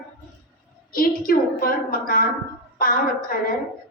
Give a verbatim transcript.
ईंट के ऊपर मकान पांव रखा है।